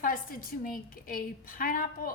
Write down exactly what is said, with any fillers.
requested to make a pineapple